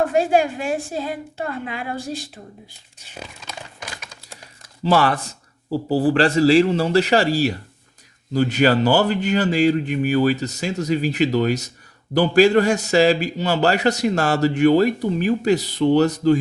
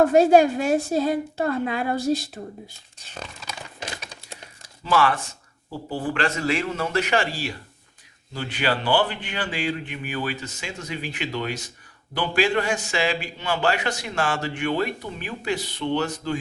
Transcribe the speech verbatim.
talvez devesse retornar aos estudos. Mas o povo brasileiro não deixaria. No dia nove de janeiro de mil oitocentos e vinte e dois, Dom Pedro recebe um abaixo-assinado de oito mil pessoas do